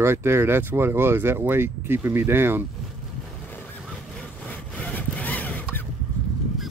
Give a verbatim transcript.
Right there, that's what it was, that weight keeping me down.